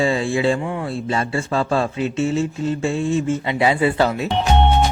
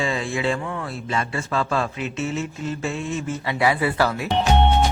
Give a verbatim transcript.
ఈడేమో ఈ black dress పాప free టీలీ till baby అని డాన్స్ వేస్తా ఉంది.